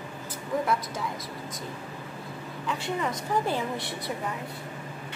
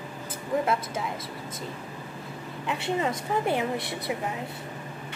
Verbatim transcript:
We're about to die, as you can see. Actually, no, it's five A M We should survive.